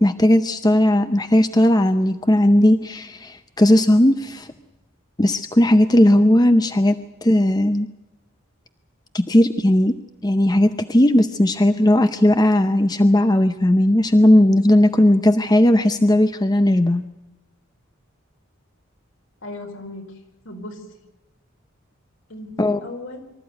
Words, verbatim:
محتاجة تشتغلي ع محتاجة أشتغل على إن يكون عندي كذا صنف، بس تكون حاجات اللي هو مش حاجات كتير يعني يعني حاجات كتير بس مش حاجات اللي هو أكل بقى يشبع أوي فاهماني؟ عشان لمّا بنفضل ناكل من كذا حاجة باحس إن ده بيخلّينا نشبع. ايوه فهميكي. طب بصي، انتي آه. الاول